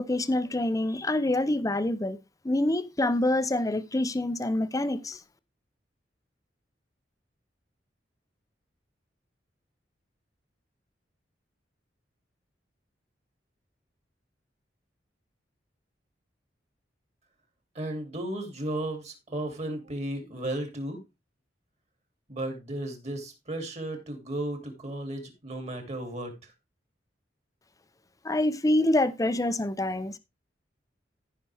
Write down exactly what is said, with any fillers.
Vocational training are really valuable. We need plumbers and electricians and mechanics. And those jobs often pay well too, but there's this pressure to go to college no matter what. I feel that pressure sometimes.